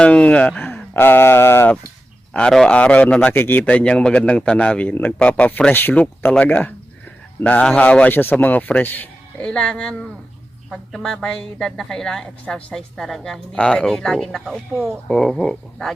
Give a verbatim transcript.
Ang uh, araw-araw na nakikita niyang magandang tanawin, nagpapa-fresh look talaga. Nahahawa siya sa mga fresh. Kailangan, pag tumabay edad na kailangan exercise talaga. Hindi ah, pwede opo. Laging nakaupo. Oho. Lagi